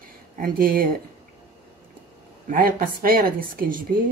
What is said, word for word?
عندي معلقه صغيره ديال السكنجبير